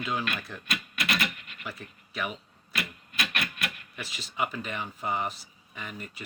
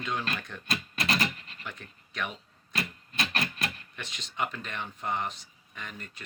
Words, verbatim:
doing like a like a gallop thing. That's just up and down fast, and it just